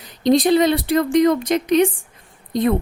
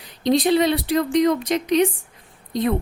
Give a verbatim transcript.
Initial velocity of the object is u.